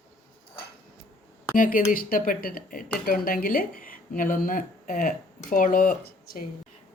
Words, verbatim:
നിങ്ങൾക്കിത് ഇഷ്ടപ്പെട്ടിട്ടുണ്ടെങ്കിൽ നിങ്ങളൊന്ന് ഫോളോ ചെയ്യും.